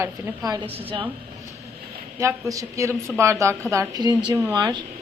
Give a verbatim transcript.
tarifini paylaşacağım. Yaklaşık yarım su bardağı kadar pirincim var.